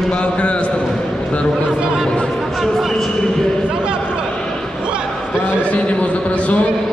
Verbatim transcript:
По красному. За руку в руку. По синему за бросок.